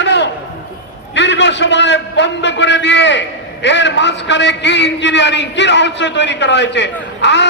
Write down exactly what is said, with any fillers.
দীর্ঘ সময় বন্ধ করে দিয়ে এর মাঝখানে কি ইঞ্জিনিয়ারিং কি রহস্য তৈরি করা হয়েছে।